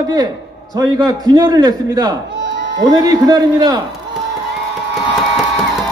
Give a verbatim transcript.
저희가 균열을 냈습니다. 오늘이 그날입니다.